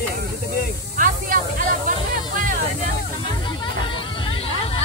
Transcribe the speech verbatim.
Así, así, a la parte de afuera.